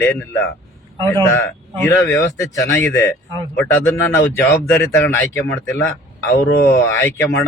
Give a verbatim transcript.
ಏನಿಲ್ಲ ಆಯ್ತಾ. ಇರೋ ವ್ಯವಸ್ಥೆ ಚೆನ್ನಾಗಿದೆ, ಬಟ್ ಅದನ್ನ ನಾವು ಜವಾಬ್ದಾರಿ ತಗೊಂಡು ಆಯ್ಕೆ ಮಾಡ್ತಿಲ್ಲ. ಅವರು ಆಯ್ಕೆ ಮಾಡ